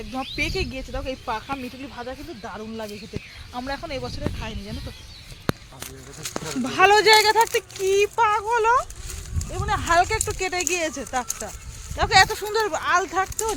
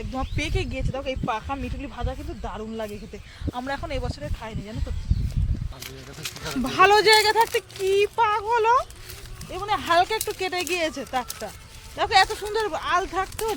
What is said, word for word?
একদম পেকে গিয়েছে। দেখো এই পাখা মিটুলি ভাজা কিন্তু দারুণ লাগে খেতে। আমরা এখন এবছরে খাইনি জানো তো। ভালো জায়গা থাকতে কি পাক হলো, এ মানে হালকা একটু কেটে গিয়েছে তারটা। দেখো এত সুন্দর আল থাকতো।